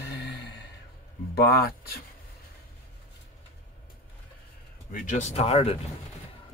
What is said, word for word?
but we just started.